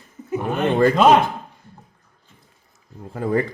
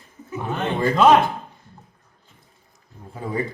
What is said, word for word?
ওখানে ওয়েট